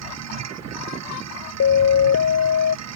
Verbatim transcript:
(no speech)